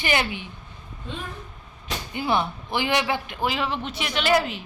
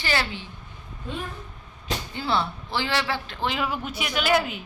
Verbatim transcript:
যাবি ইমা ওইভাবে ওইভাবে গুছিয়ে চলে যাবি